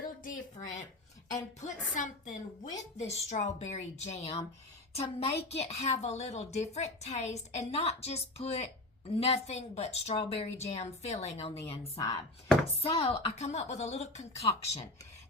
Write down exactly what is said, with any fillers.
a little different and put something with this strawberry jam to make it have a little different taste and not just put nothing but strawberry jam filling on the inside. So I come up with a little concoction.